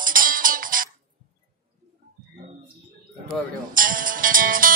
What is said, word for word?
video